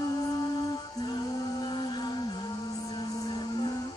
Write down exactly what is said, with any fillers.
(no speech)